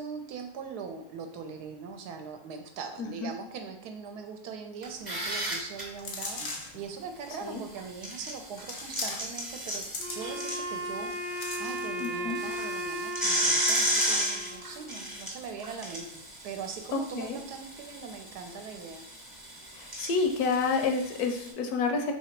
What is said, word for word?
un tiempo lo, lo toleré, ¿no? O sea, lo, me gustaba. Uh-huh. Digamos que no es que no me gusta hoy en día, sino que lo puse ahí a un lado. Y eso me cae raro, sí. Porque a mi hija se lo compro constantemente, pero yo le digo que yo, ay, que uh-huh. no, no, no se me viene a la mente. Pero así como okay. tú me lo estás escribiendo, me encanta la idea. Sí, queda, es, es, es una receta